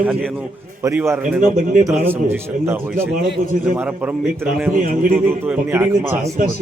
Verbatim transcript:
ખાલી એનું પરિવાર સમજી શકતા હોય છે. મારા પરમ મિત્રને હું જોતો હતો તો એમની આંખમાં